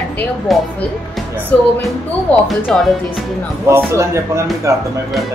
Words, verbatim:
అంటే waffle. So మేము two waffles order చేసుకున్నాము. Waffle అని చెప్పగానే మీకు అర్థమైపోయింది.